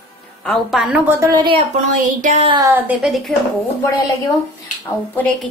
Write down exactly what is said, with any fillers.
आउ पान बदल रे आपण एटा देबे देखिए बहुत बढ़िया लगिवो। आ ऊपर